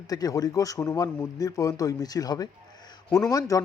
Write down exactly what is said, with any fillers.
থেকে হরিঘোষ হনুমান মন্দির পর্যন্ত ওই মিছিল হবে। হনুমান